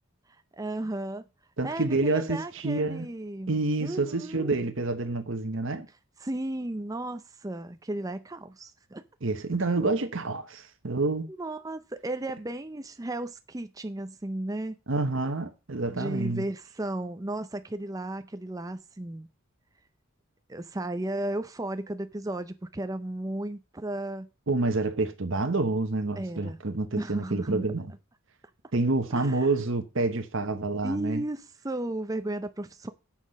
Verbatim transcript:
Aham. Tanto É, que porque dele eu ele tem assistia. aquele. Isso, assistiu Uhum. dele, Pesadelo na Cozinha, né? Sim, nossa, aquele lá é caos. Esse. Então, eu gosto de caos. Eu. Nossa, ele é bem Hell's Kitchen, assim, né? Aham, De exatamente. versão. Nossa, aquele lá, aquele lá, assim. Eu saía eufórica do episódio, porque era muita. Pô, mas era perturbador os negócios do- Era. que acontecia naquele programa. Tem o famoso pé de fava lá, né? Isso, vergonha da profissão.